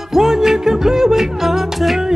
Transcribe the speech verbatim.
One you can play with, I'll tell you.